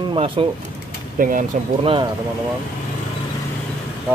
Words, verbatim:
masuk dengan sempurna teman-teman.